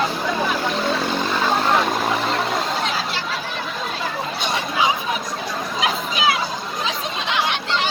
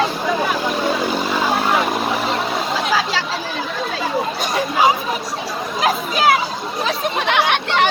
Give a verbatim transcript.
Grazie.